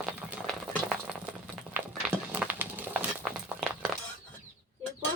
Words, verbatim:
এরপর